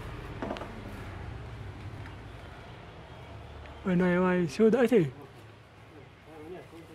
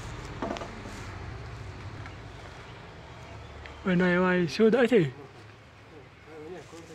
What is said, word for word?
Bên này ngoài siêu đãi thì